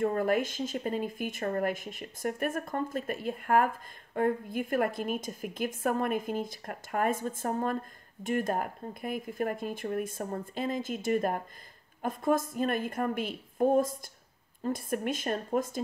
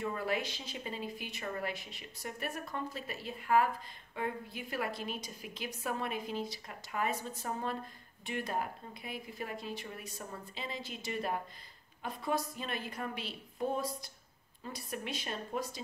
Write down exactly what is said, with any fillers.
your relationship and any future relationships. So if there's a conflict that you have, or you feel like you need to forgive someone, if you need to cut ties with someone, do that, okay? If you feel like you need to release someone's energy, do that. Of course, you know, you can't be forced into submission, forced into